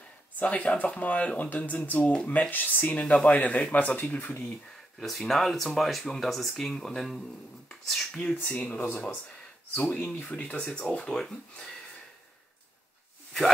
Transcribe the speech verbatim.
sage ich einfach mal. Und dann sind so Match-Szenen dabei, der Weltmeistertitel für, die, für das Finale zum Beispiel, um das es ging. Und dann Spielszenen oder sowas. So ähnlich würde ich das jetzt auch deuten.